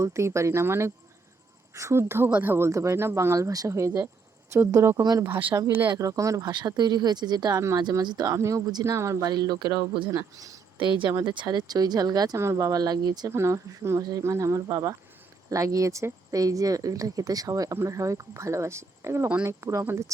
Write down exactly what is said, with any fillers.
বলতেই পারি না, মানে শুদ্ধ কথা বলতে পারি না, বাঙাল ভাষা হয়ে যায়। চোদ্দো রকমের ভাষা মিলে এক রকমের ভাষা তৈরি হয়েছে, যেটা আমি মাঝে মাঝে তো আমিও বুঝি না, আমার বাড়ির লোকেরাও বোঝে না। তো এই যে আমাদের ছাদের চৈঝাল গাছ আমার বাবা লাগিয়েছে, মানে আমার শ্বশুরমশাই মানে আমার বাবা লাগিয়েছে। তো এই যে এগুলো খেতে সবাই আমরা সবাই খুব ভালোবাসি। এগুলো অনেক পুরো আমাদের